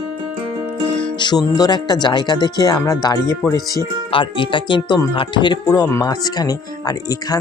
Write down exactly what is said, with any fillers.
সুন্দর একটা জায়গা দেখে আমরা দাঁড়িয়ে পড়েছি, আর এটা কিন্তু মাঠের পুরো মাঝখানে। আর এখান